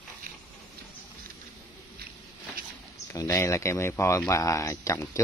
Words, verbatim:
Còn đây là cây mây phôi mà trồng trước